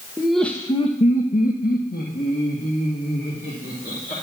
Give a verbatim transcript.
(no speech)